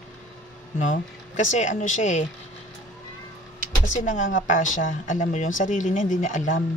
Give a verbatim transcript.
No? Kasi ano siya eh, kasi nangangapa siya, alam mo yung sarili niya hindi niya alam